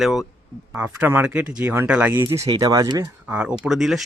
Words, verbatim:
তো after market যে হর্নটা লাগিয়েছি সেইটা বাজবে, আর ওপরে দিলে